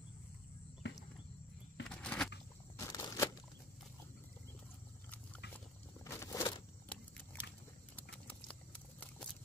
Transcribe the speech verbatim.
(no speech)